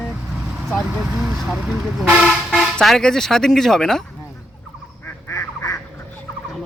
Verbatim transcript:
চার কেজি সাড়ে তিন কেজি হবে চার কেজি সাড়ে তিন কেজি হবে না